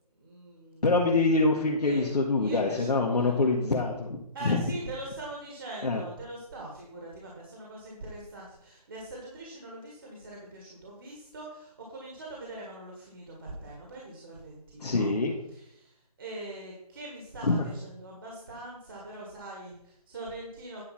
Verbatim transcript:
Però mi devi dire un film che hai visto tu, dai, se no ho invece... monopolizzato. Eh sì, te lo stavo dicendo, Eh, te lo sto, figurati, vabbè, sono cose interessanti. Le assaggiatrici non l'ho visto, mi sarebbe piaciuto. Ho visto, ho cominciato a vedere, ma non l'ho finito Partenope di Sorrentino, sì. eh, che mi stava piacendo abbastanza, però sai, Sorrentino